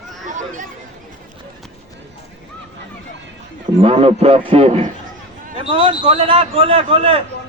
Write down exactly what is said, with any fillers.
মানব প্রাচীর গোলে না গোলে গোলে